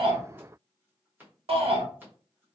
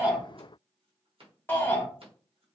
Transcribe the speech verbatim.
(no speech)